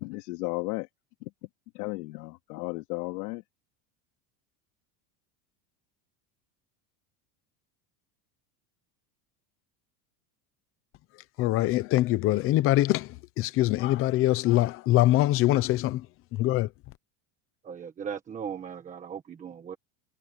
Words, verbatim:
This is all right. I'm telling you now, God is all right. All right. Thank you, brother. Anybody, excuse me, anybody else? La, Lamons, you want to say something? Go ahead. Oh yeah. Good afternoon, man of God. I hope you're doing well.